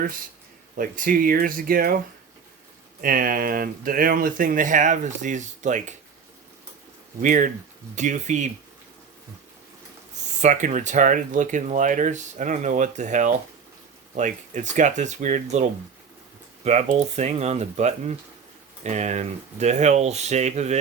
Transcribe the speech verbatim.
like two years ago, and the only thing they have is these like weird, goofy, fucking retarded looking lighters. I don't know what the hell. Like, it's got this weird little bubble thing on the button, and the whole shape of it